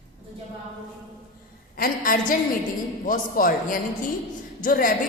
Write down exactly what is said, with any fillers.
an urgent meeting was called, यानी कि जो रैबिट